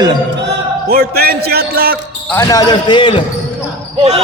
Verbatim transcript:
For ten shot clock. Another steal.